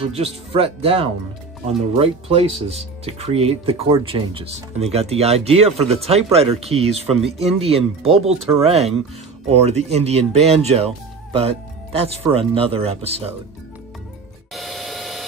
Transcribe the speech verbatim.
would just fret down on the right places to create the chord changes. And they got the idea for the typewriter keys from the Indian bobal tarang, or the Indian banjo, but that's for another episode.